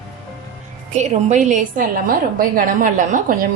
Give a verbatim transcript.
okay, ரொம்ப லேசாக இல்லாமல் ரொம்ப கனமாக இல்லாமல் கொஞ்சம்